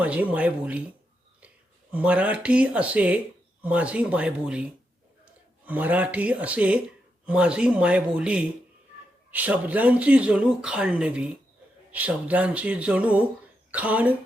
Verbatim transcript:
माझी मायबोली, मराठी असे माझी मायबोली, मराठी असे माझी मायबोली, शब्दांची जणू खाण नवी, शब्दांची जणू खाण